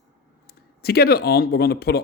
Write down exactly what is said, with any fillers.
To get it on, we're going to put it